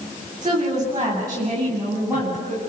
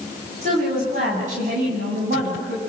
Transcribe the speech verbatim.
Sylvia was glad that she had eaten only one of them.